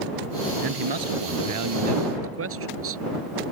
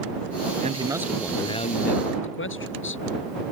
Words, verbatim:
And he must wonder how you never put the questions.